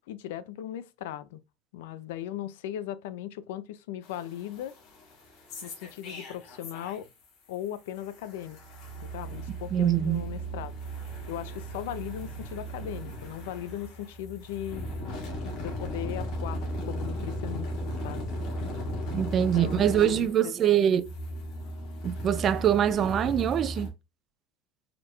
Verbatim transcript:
ir direto para um mestrado. Mas daí eu não sei exatamente o quanto isso me valida no sentido de profissional ou apenas acadêmico. Então, vamos supor que eu entre no mestrado. Eu acho que só valida no sentido acadêmico, não valida no sentido de, de poder atuar como nutricionista, sabe? Entendi. Mas hoje você, você atua mais online hoje?